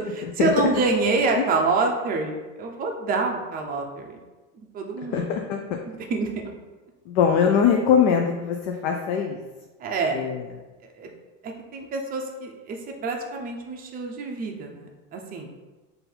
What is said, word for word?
Se eu não ganhei a call-lottery, eu vou dar o call-lottery em todo mundo, entendeu? Bom, eu não recomendo que você faça isso, É, porque é é que tem pessoas que esse é praticamente um estilo de vida, né, assim